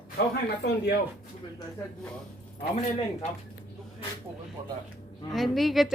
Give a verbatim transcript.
เขาให้มาต้นเดียวอ๋อไม่ได้เล่นครับทุกที่ปลูกไปหมดอ่ะอันนี้ก็